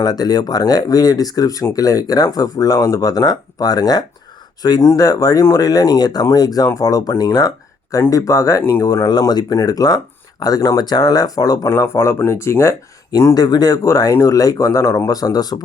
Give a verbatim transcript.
நல்லா தெளிவாக பாருங்கள். வீடியோ டிஸ்கிரிப்ஷன் கீழே வைக்கிறேன், இப்போ ஃபுல்லாக வந்து பார்த்தோன்னா பாருங்கள். ஸோ இந்த வழிமுறையில் நீங்கள் தமிழ் எக்ஸாம் ஃபாலோ பண்ணிங்கன்னா கண்டிப்பாக நீங்கள் ஒரு நல்ல மதிப்பெண் எடுக்கலாம். அதுக்கு நம்ம சேனலை ஃபாலோ பண்ணலாம், ஃபாலோ பண்ணி வச்சிங்க. இந்த வீடியோவுக்கு ஒரு ஐநூறு லைக் வந்தால் நான் ரொம்ப சந்தோஷப்படுறேன்.